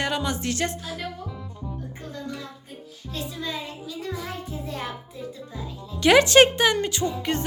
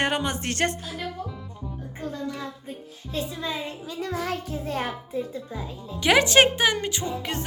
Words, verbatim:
yaramaz diyeceğiz. Anne bu okulda ne yaptık? Resim öğretmenim herkese yaptırdı böyle. Gerçekten mi? Çok güzel.